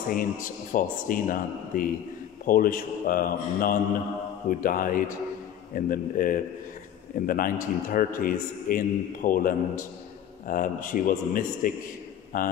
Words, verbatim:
Saint Faustina, the Polish uh, nun who died in the, uh, in the nineteen thirties in Poland. Um, she was a mystic